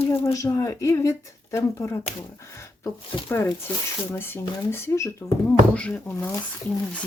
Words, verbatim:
я вважаю, і від температури. Тобто перець, якщо насіння не свіже, то воно може у нас і не взяти.